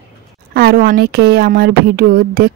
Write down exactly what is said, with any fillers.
আর অনেকেই আমার ভিডিও দেখ